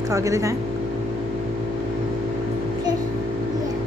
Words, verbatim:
खा के दिखाएं।